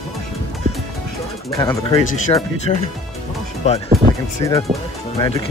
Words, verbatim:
Kind of a crazy sharp U-turn, but I can see the Magic